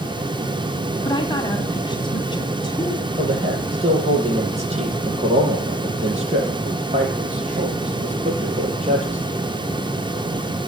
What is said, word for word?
But I got out of anxious motion, too. Well, the head, still holding in its teeth the corona, then stripped, Piper's shoulders, quickly for the judges.